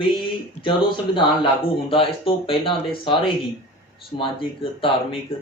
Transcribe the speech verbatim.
ਵੀ ਜਦੋਂ ਸੰਵਿਧਾਨ ਲਾਗੂ ਹੁੰਦਾ ਇਸ ਤੋਂ ਪਹਿਲਾਂ ਦੇ ਸਾਰੇ ਹੀ ਸਮਾਜਿਕ, ਧਾਰਮਿਕ